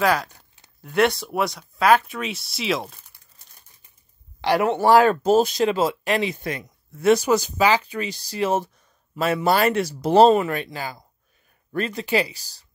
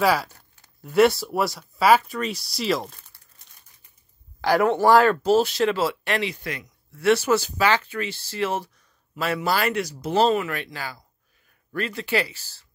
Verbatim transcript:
that this was factory sealed. I don't lie or bullshit about anything. This was factory sealed. My mind is blown right now. Read the case.